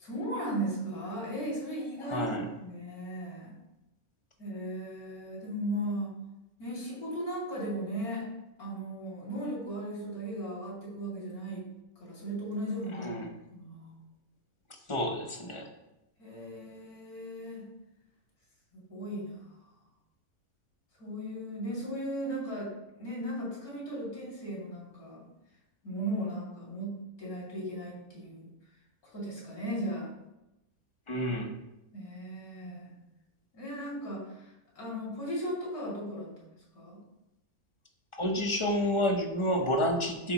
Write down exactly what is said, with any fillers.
そうなんですか？えー、それ意外ではい。すね。へえ、でもまあ、ね、仕事なんかでもね、あの、能力ある人だけが上がっていくわけじゃないから、それと同じようなことなのうん。かな。そうですね。へえ、すごいな。そういうね、そういうなんか、ね、なんか掴み取る天性のなんか、ものをなんか持ってないといけないっていうことですかね、じゃあ。うん。ねえ。え、なんか、あの、ポジションとかはどこだったんですか？ポジションは自分はボランチって